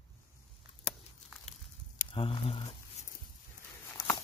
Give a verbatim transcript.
아,